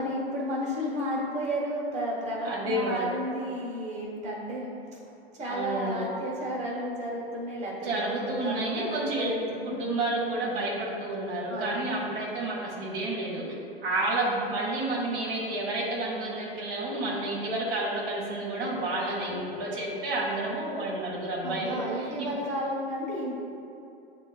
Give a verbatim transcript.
మరి ఇప్పుడు మనుషులు మారిపోయారు, ప్రమాదం ఏంటంటే చాలా అత్యాచారాలు జరుగుతున్నాయి జరుగుతూ ఉన్నాయి. కొంచెం కుటుంబాలు కూడా భయపడుతూ ఉన్నారు. కానీ అప్పుడైతే మాకు అసలు ఇదేం లేదు. ఆళ్ళ మళ్ళీ మొన్న మేమైతే ఎవరైతే వనభోజనానికెళ్ళామో మొన్న ఇటీవల కాలంలో కలిసింది కూడా వాళ్ళనే. ఇంట్లో చెప్పి అందరము వాళ్ళు నలుగురు అబ్బాయిలు. ఇటీవల కాలంలో అంటే